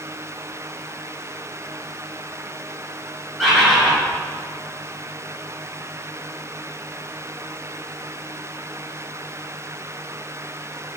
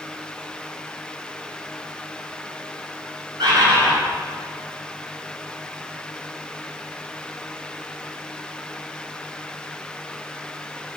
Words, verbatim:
(no speech)